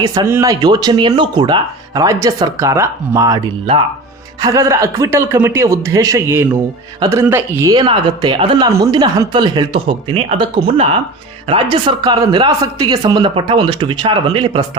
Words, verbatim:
ಈ ಸಣ್ಣ ಯೋಚನೆಯನ್ನು ಕೂಡ ರಾಜ್ಯ ಸರ್ಕಾರ ಮಾಡಿಲ್ಲ. ಹಾಗಾದರೆ ಅಕ್ವಿಟಲ್ ಕಮಿಟಿಯ ಉದ್ದೇಶ ಏನು, ಅದರಿಂದ ಏನಾಗುತ್ತೆ, ಅದನ್ನು ನಾನು ಮುಂದಿನ ಹಂತದಲ್ಲಿ ಹೇಳ್ತಾ ಹೋಗ್ತೀನಿ. ಅದಕ್ಕೂ ಮುನ್ನ ರಾಜ್ಯ ಸರ್ಕಾರದ ನಿರಾಸಕ್ತಿಗೆ ಸಂಬಂಧಪಟ್ಟ ಒಂದಷ್ಟು ವಿಚಾರವನ್ನು ಇಲ್ಲಿ ಪ್ರಸ್ತಾಪ